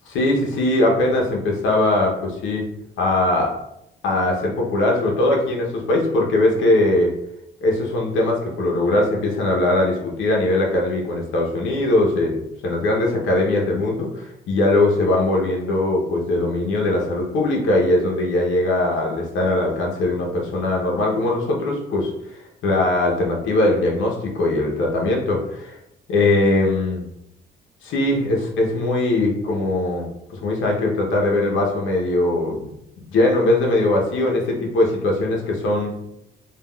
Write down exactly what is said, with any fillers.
Sí, sí, sí, apenas empezaba, pues sí, a, a ser popular, sobre todo aquí en estos países, porque ves que esos son temas que por lo regular se empiezan a hablar, a discutir a nivel académico en Estados Unidos, en, pues, en las grandes academias del mundo, y ya luego se van volviendo pues de dominio de la salud pública, y es donde ya llega al estar al alcance de una persona normal como nosotros, pues la alternativa del diagnóstico y el tratamiento. Em, Sí, es, es muy como, pues como dicen, hay que tratar de ver el vaso medio lleno en vez de medio vacío en este tipo de situaciones que son